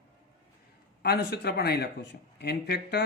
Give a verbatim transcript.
આનું સૂત્ર પણ અહીં લખું છું. n factor